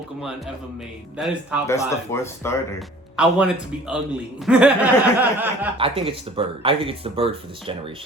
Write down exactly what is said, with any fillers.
Pokemon ever made. That is top That's five. That's the fourth starter. I want it to be ugly. I think it's the bird. I think it's the bird for this generation.